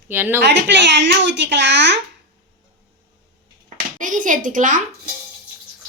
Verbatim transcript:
எண்ணெய் அடுப்புல எண்ணெய் ஊத்திக்கலாம். கடுகு சேர்த்துக்கலாம்.